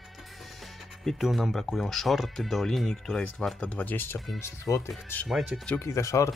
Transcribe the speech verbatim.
I tu nam brakują shorty do linii, która jest warta dwadzieścia pięć złotych. Trzymajcie kciuki za short.